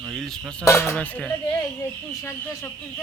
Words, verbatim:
ইলিশ মাছ বাসকে